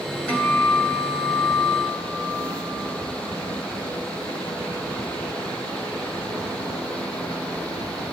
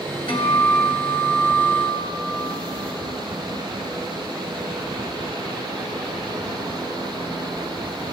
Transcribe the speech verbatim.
(no speech)